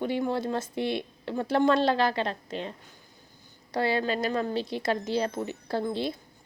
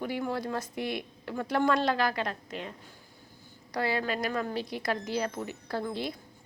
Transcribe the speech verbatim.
पूरी मौज मस्ती मतलब मन लगा कर रखते हैं। तो ये मैंने मम्मी की कर दी है पूरी कंघी।